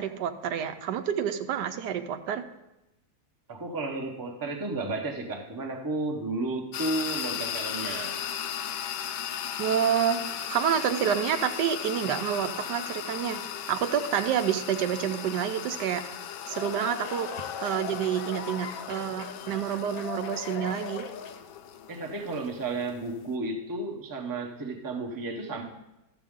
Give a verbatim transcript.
Harry Potter ya. Kamu tuh juga suka nggak sih Harry Potter? Aku kalau Harry Potter itu nggak baca sih Kak, cuman aku dulu tuh nonton filmnya. Oh, kamu nonton filmnya tapi ini nggak ngelotok nggak ceritanya? Aku tuh tadi habis baca-baca bukunya lagi terus kayak seru banget, aku uh, jadi ingat-ingat uh, memorable memorable scene-nya lagi. Eh tapi kalau misalnya buku itu sama cerita movie-nya itu sama?